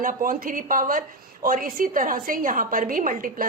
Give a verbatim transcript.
upon three power और इसी तरह से यहाँ पर भी मल्टीप्लाई